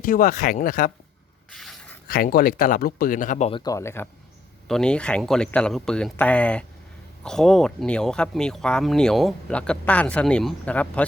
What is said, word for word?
ที่ว่าแข็งนะครับแข็งกว่าเหล็กตลับลูกปืนนะครับบอกไว้ก่อนเลยครับตัวนี้แข็งกว่าเหล็กตลับลูกปืนแต่โคตรเหนียวครับมีความเหนียวแล้วก็ต้านสนิมนะครับเพราะ